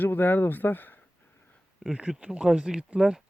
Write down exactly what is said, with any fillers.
Bu değerli dostlar. Ürküttüm, kaçtı gittiler.